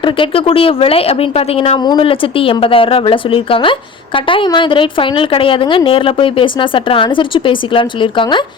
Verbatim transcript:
கேட்கக்கூடிய விலை அப்படின்னு பார்த்தீங்கன்னா மூணு லட்சத்தி எண்பதாயிரம் ரூபா விலை சொல்லியிருக்காங்க. கட்டாயமாக இந்த ரேட் ஃபைனல் கிடையாதுங்க, நேரில் போய் பேசினா சற்று அனுசரித்து பேசிக்கலாம்னு சொல்லியிருக்காங்க.